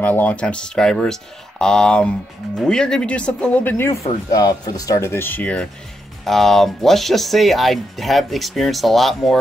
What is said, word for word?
my longtime subscribers. Um, we are going to be doing something a little bit new for uh, for the start of this year. Um, let's just say I have experienced a lot more